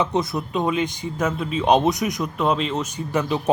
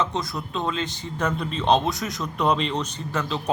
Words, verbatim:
বাক্য সত্য হলে সিদ্ধান্তটি অবশ্যই সত্য হবে ও সিদ্ধান্ত